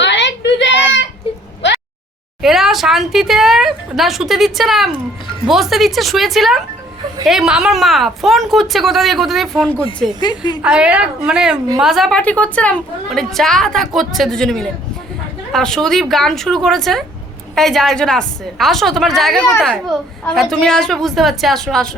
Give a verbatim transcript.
এরা শান্তিতে না শুতে দিচ্ছে না বসতে দিচ্ছে, শুয়েছিলাম। এই আমার মা ফোন করছে, কোথা দিয়ে কোথা দিয়ে ফোন করছে, আর এরা মানে মাজা পার্টি করছে না, মানে যা তা করছে দুজনে মিলে। আর সুদীপ গান শুরু করেছে। এই যা একজন আসছে, আসো, তোমার জায়গা কোথায়? তুমি আসবে বুঝতে পারছি, আসো আসো।